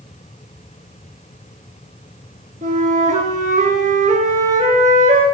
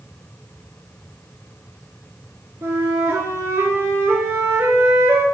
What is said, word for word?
(no speech)